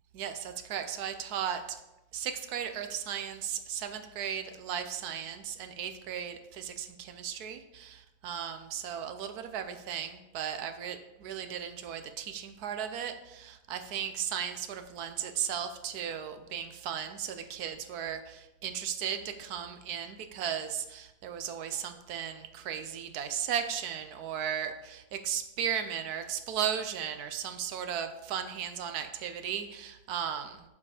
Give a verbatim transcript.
Yes, that's correct. So I taught sixth grade earth science, seventh grade life science, and eighth grade physics and chemistry. Um, so a little bit of everything, but I re really did enjoy the teaching part of it. I think science sort of lends itself to being fun, so the kids were interested to come in because there was always something crazy, dissection or experiment or explosion or some sort of fun hands-on activity. Um,